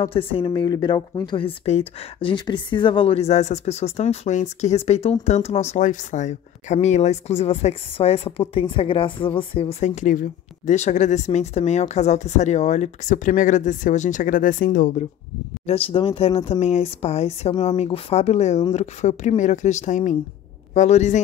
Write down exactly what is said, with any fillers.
enaltecendo o meio liberal com muito respeito. A gente precisa valorizar essas pessoas tão influentes que respeitam tanto o nosso lifestyle. Camila, a Exclusiva Sexy só é essa potência graças a você, você é incrível. Deixo agradecimento também ao casal Tessarioli, porque se o prêmio agradeceu, a gente agradece em dobro. Gratidão interna também à Spice e ao meu amigo Fábio Leandro, que foi o primeiro a acreditar em mim. Valorizem